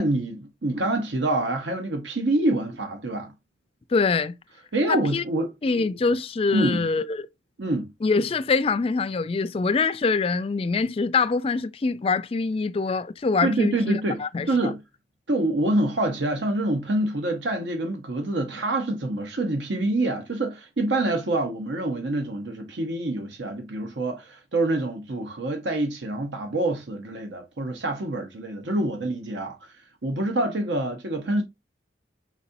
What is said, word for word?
你你刚刚提到啊，还有那个 P V E 玩法，对吧？对，哎，它 我我 P V E 就嗯是嗯也是非常非常有意思。我认识的人里面，其实大部分是 P 玩 P V E 多，就玩 对对对 P V P 的反对对，而还少。就是，就我很好奇啊，像这种喷涂的、站这个格子的，它是怎么设计 P V E 啊？就是一般来说啊，我们认为的那种就是 P V E 游戏啊，就比如说都是那种组合在一起，然后打 boss 之类的，或者说下副本之类的，这是我的理解啊。我不知道这个这个喷